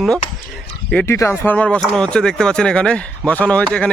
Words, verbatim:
এটি ট্রান্সফরমার বসানো হচ্ছে, দেখতে পাচ্ছেন এখানে বসানো হয়েছে। এখানে